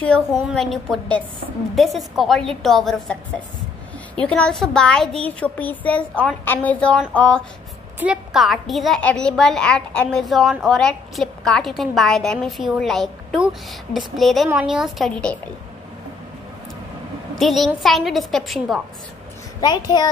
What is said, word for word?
to your home when you put this. This is called the Tower of Success. You can also buy these showpieces on Amazon or Flipkart. These are available at Amazon or at Flipkart. You can buy them if you like to display them on your study table. The links are in the description box. Right here